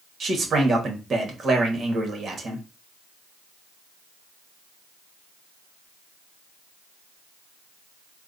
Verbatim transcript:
She sprang up in bed, glaring angrily at him.